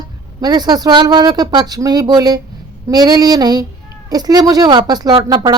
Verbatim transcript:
मेरे ससुराल वालों के पक्ष में ही बोले, मेरे लिए नहीं, इसलिए मुझे वापस लौटना पड़ा।